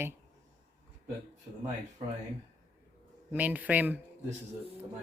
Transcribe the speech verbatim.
But for the main frame, main frame, this is a, a main